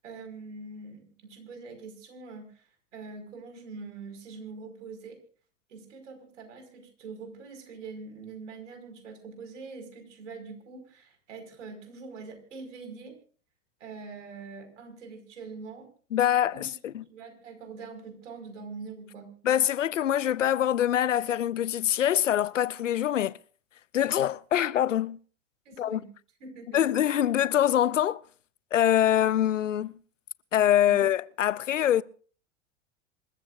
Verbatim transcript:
Hem, tu posais la question, heu heu, comment je me si je me reposais. Est-ce que toi, pour ta part, est-ce que tu te reposes? Est-ce qu'il y a une il y a une manière dont tu vas te reposer? Est-ce que tu vas du coup être, heu, toujours, on va dire, éveillé, heu, intellectuellement? Bah, Ou est-ce que c'est tu vas t'accorder un peu de temps de dormir ou quoi? bah, c'est vrai que moi, je vais pas avoir de mal à faire une petite sieste, alors pas tous les jours, mais de temps, pardon, pardon, Désolée. de, de, de temps en temps. Euh, euh, après, euh,